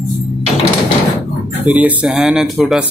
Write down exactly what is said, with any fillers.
फिर ये सहन है छोटा सा।